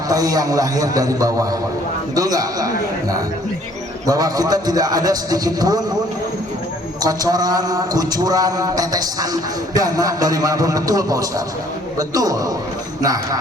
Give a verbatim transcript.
yang lahir dari bawah, betul nggak? Nah, bahwa kita tidak ada sedikit pun kocoran, kucuran, tetesan dana dari manapun, betul Pak Ustaz? Betul. Nah,